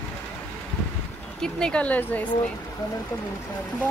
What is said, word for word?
कितने कलर्स है इसमें? कलर तो बहुत सारे।